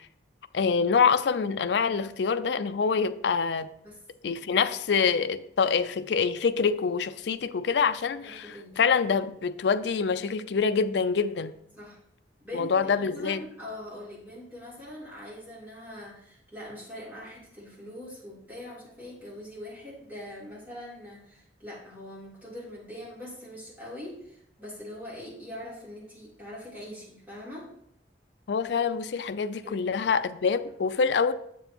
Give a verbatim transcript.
آه، نوع اصلا من انواع الاختيار ده ان هو يبقى بس في نفس الط- فك- فكرك وشخصيتك وكده، عشان صح جدا. فعلا ده بتودي مشاكل كبيرة جدا جدا. صح. الموضوع بنت ده مثلا، بالذات. اه هقول لك بنت مثلا عايزه انها، لا مش فارق معاها حته الفلوس وبتاع مش عارفه ايه، اتجوزي واحد آه، مثلا لا هو مقتدر ماديا بس مش قوي، بس اللي هو ايه يعرف ان انتي تعرفي تعيشي، فاهمه. هو فعلا بصي الحاجات دي كلها اسباب، وفي الاول